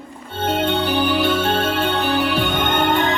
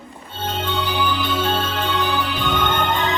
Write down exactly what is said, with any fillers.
(no speech)